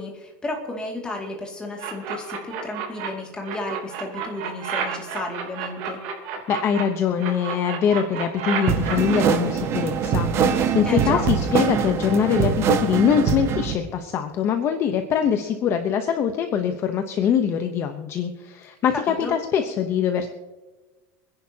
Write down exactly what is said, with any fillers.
però come aiutare le persone a sentirsi più tranquille nel cambiare queste abitudini, se è necessario ovviamente. Beh, hai ragione, è vero che le abitudini di famiglia danno sicurezza. In quei Eh già, casi spiega che aggiornare le abitudini non smentisce il passato, ma vuol dire prendersi cura della salute con le informazioni migliori di oggi. Ma ti capita capito? spesso di dover